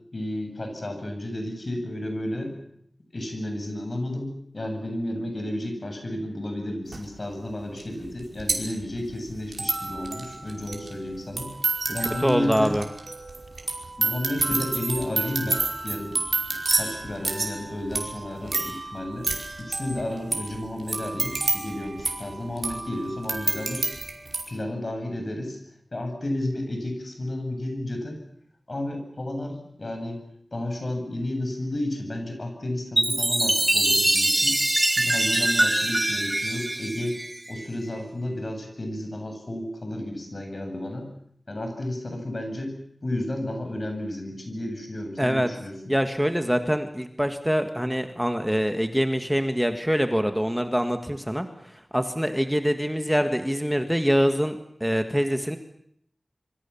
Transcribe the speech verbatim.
birkaç saat önce dedi ki böyle böyle eşimden izin alamadım. Yani benim yerime gelebilecek başka birini bulabilir misiniz tarzında bana bir şey dedi. Yani gelemeyeceği kesinleşmiş gibi olmuş. Önce onu söyleyeyim sana. Ben kötü oldu abi. Muhammed dedi evini arayayım ben. Yarın kaç gibi ararım, yarın öğleden sonra ararım ihtimalle. İkisini de ararım, önce Muhammed'i arayayım. Geliyormuş tarzında. Muhammed geliyorsa Muhammed'i alır. Plana dahil ederiz. Ve Akdeniz bir Ege kısmına mı gelince de abi havalar yani daha şu an yeni yeni ısındığı için bence Akdeniz tarafı daha mantıklı olur bizim için. Çünkü Haziran'ın başında içine geçiyoruz. Ege o süre zarfında birazcık denizi daha soğuk kalır gibisinden geldi bana. Yani Akdeniz tarafı bence bu yüzden daha önemli bizim için diye düşünüyorum. Sen Evet. Ya şöyle zaten ilk başta hani an- e, Ege mi şey mi diye şöyle bu arada onları da anlatayım sana. Aslında Ege dediğimiz yerde İzmir'de Yağız'ın e, teyzesinin